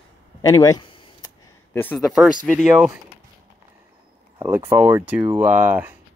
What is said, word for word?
Anyway, this is the first video. I look forward to uh,